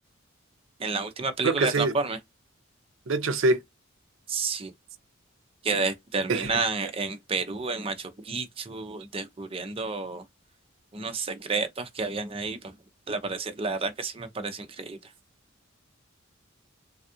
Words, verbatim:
En la última Creo película que de sí, Transformers. de hecho sí. Sí, que de- terminan en Perú, en Machu Picchu, descubriendo unos secretos que habían ahí. Pues, la, parece- la verdad que sí me parece increíble.